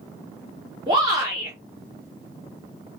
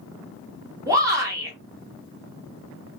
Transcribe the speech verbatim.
Why?